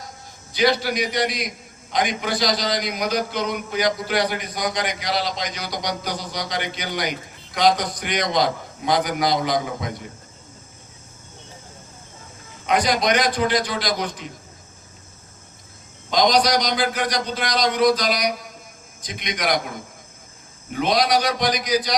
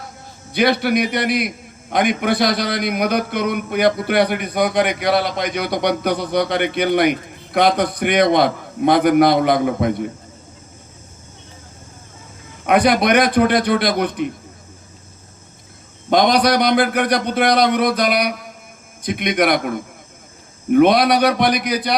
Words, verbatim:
ज्येष्ठ नेत्यांनी आणि प्रशासनाने मदत करून या पुतळ्यासाठी सहकार्य करायला पाहिजे होतं, पण तसं सहकार्य केलं नाही का तर श्रेयवाद माझं नाव लागलं पाहिजे. अशा बऱ्याच छोट्या छोट्या गोष्टी. बाबासाहेब आंबेडकरच्या पुतळ्याला विरोध झाला चिखलीकराकडून. लोहा नगरपालिकेच्या